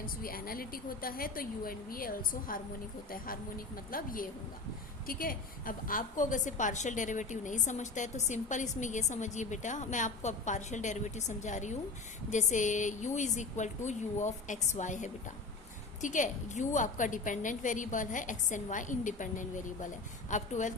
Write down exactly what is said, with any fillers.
V analytic होता है तो U and V also harmonic होता है। हार्मोनिक मतलब ये होगा, ठीक है। अब आपको अगर से पार्शियल डेरिवेटिव नहीं समझता है तो सिंपल इसमें ये समझिए बेटा, मैं आपको अब पार्शियल डेरिवेटिव समझा रही हूँ। जैसे U is equal to you of x Y है बेटा, ठीक है। U आपका डिपेंडेंट वेरिएबल है, x and Y independent variable है। आप ट्वेल्थ